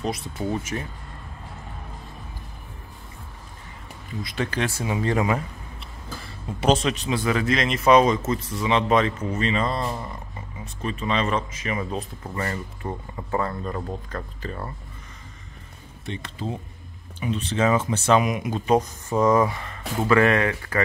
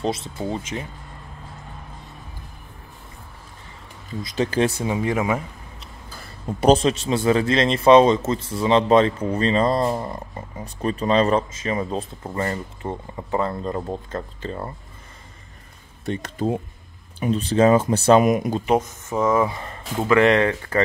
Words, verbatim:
какво ще получи. Въобще къде се намираме. Въпросът е, че сме заредили едни файлове, които са за над бар и половина, с които най-вероятно ще имаме доста проблеми, докато направим да работи както трябва. Тъй като до сега имахме само готов, добре така